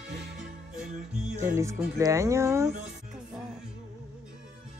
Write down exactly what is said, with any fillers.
¡Feliz cumpleaños!